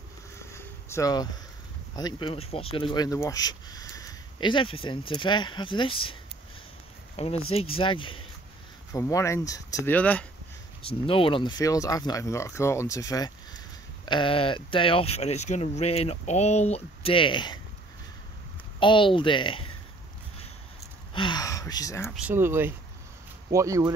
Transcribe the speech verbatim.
So I think pretty much what's going to go in the wash is everything. To be fair, after this I'm going to zigzag from one end to the other. There's no one on the field. I've not even got a coat on, to be fair. Uh, day off, and it's going to rain all day. All day. Which is absolutely what you would